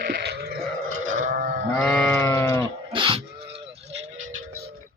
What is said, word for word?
Ah.